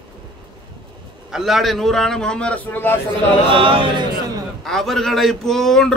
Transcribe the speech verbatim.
அல்லாஹ்வுடைய நூறான முஹம்மது ரசூலுல்லாஹி ஸல்லல்லாஹு அலைஹி வஸல்லம் அவர்களை போன்ற